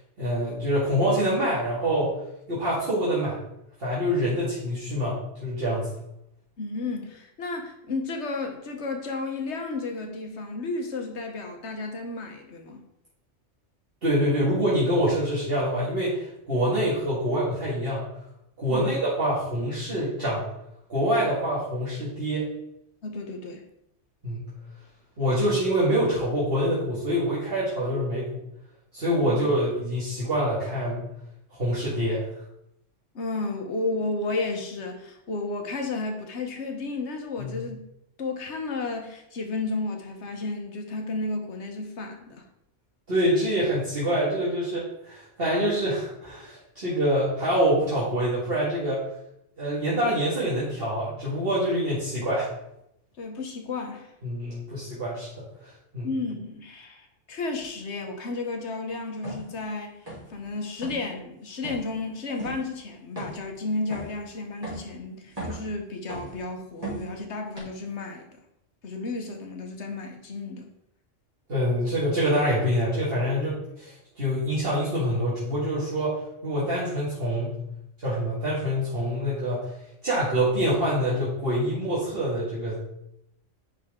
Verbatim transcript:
呃，就是恐慌性的卖，然后又怕错过的买，反正就是人的情绪嘛，就是这样子的。嗯，那嗯，这个这个交易量这个地方，绿色是代表大家在买，对吗？对对对，如果你跟我说的是实际上的话，因为国内和国外不太一样，国内的话红是涨，国外的话红是跌。啊，对对对。嗯，我就是因为没有炒过国内的股，所以我一开始炒的就是美股，所以我就已经习惯了看红是跌。嗯，我我我也是，我我开始还不太确定，但是我就嗯，是多看了几分钟，我才发现，就是它跟那个国内是反的。对，这也很奇怪，这个就是反正就是这个还好我不炒国内的，不然这个呃颜当然颜色也能调啊，只不过就是有点奇怪。对，不习惯。嗯，不习惯是的。嗯。嗯，确实耶，我看这个交易量就是在反正十点十点钟十点半之前吧，交今天交易量十点半之前就是比较比较活跃，而且大部分都是买的，就是绿色的嘛，都是在买进的。嗯，这个这个当然也不一样，这个反正就就影响因素很多，只不过就是说，如果单纯从叫什么，单纯从那个价格变换的这诡异莫测的这个